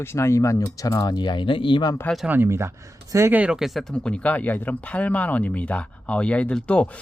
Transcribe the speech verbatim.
역시나 이만 육천 원, 이 아이는 이만 팔천 원입니다. 세 개 이렇게 세트 묶으니까 이 아이들은 팔만 원입니다. 어, 이 아이들도